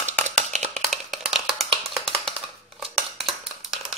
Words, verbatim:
(no speech)